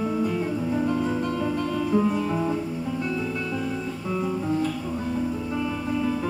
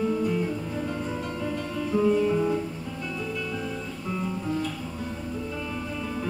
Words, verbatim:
(no speech)